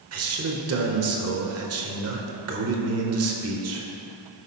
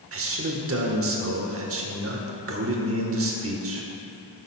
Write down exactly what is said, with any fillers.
I should have done so had she not goaded me into speech.